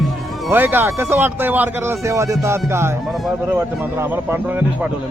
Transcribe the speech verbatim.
होय का? कसं वाटतंय वारकऱ्याला सेवा देतात काय? आम्हाला फार बरं वाटतं, मात्र आम्हाला पांडुरंगानेच पाठवलं.